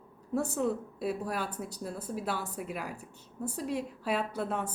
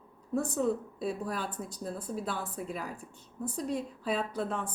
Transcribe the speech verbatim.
nasıl bu hayatın içinde nasıl bir dansa girerdik? Nasıl bir hayatla dans